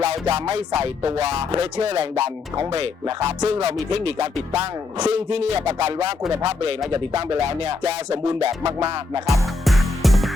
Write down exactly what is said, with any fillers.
เราจะไม่ใส่ตัวเพรสเชอร์แรงดันของเบรกนะครับซึ่งเรามีเทคนิคการติดตั้งซึ่งที่นี่ประกันว่าคุณภาพเบรกหลังจากติดตั้งไปแล้วเนี่ยจะสมบูรณ์แบบมากๆนะครับ